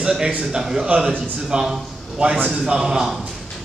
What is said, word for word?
是 x 等于二的几次方 ？y 次方嘛。